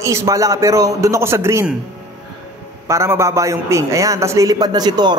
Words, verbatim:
Is, bala ka, pero doon ako sa green. Para mababa yung ping. Ayan, tapos lilipad na si Thor.